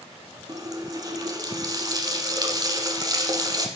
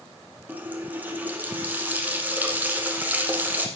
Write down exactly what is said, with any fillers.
(no speech)